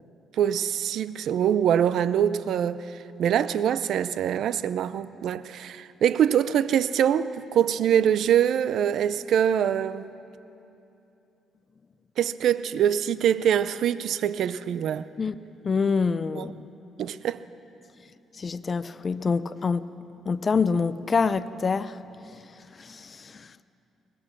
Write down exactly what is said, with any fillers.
Possible que ou ou alors un autre, heu mais là, tu vois, c'est c'est ouais, c'est marrant, ouais. Écoute, autre question pour continuer le jeu, heu, est-ce que, heu est-ce que tu, heu, si tu étais un fruit, tu serais quel fruit? Voilà. Mmh. Mmh. Si j'étais un fruit, donc en en termes de mon caractère